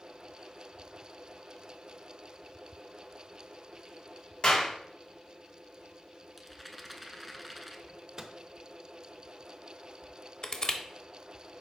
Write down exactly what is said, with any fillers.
(no speech)